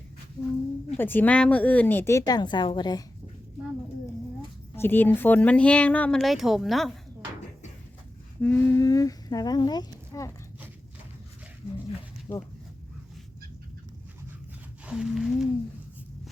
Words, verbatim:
อืมเพิ่นสิมามื้ออื่นนี่ติตั้งเสาก็ได้มามื้ออื่นนี่แหละขี้ดินฝนมันแห้งเนาะมันเลยถมเนาะอืมระวังเด้ค่ะอืม